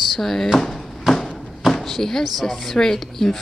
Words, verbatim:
So she has a thread in